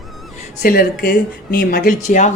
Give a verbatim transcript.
சிலருக்கு நீ மகிழ்ச்சியாக